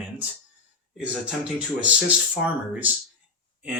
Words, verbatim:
is attempting to assist farmers in